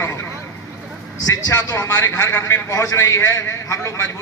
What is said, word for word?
शिक्षा तो हमारे घर घर में पहुंच रही है, हम लोग मजबूर